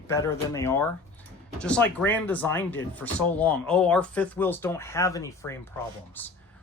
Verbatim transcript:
better than they are. Just like Grand Design did for so long. Oh, our fifth wheels don't have any frame problems.